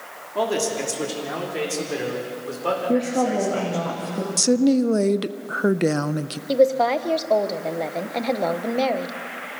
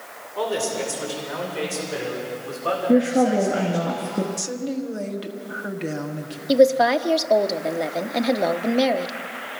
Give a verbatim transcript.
All this, yet switching now and facing bitter, was but your troubles are not. Sydney laid her down again. He was five years older than Levin and had long been married.